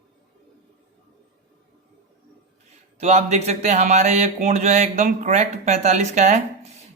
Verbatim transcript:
तो आप देख सकते हैं हमारा ये कोण जो है एकदम करेक्ट पैंतालीस का है।